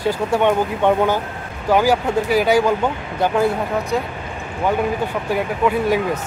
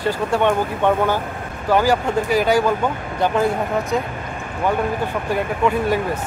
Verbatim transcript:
শেষ করতে পারবো কি পারবো না। তো আমি আপনাদেরকে এটাই বলবো, জাপানিজ ভাষা হচ্ছে ওয়ার্ল্ডের ভিতর সবথেকে একটা কঠিন ল্যাঙ্গুয়েজ।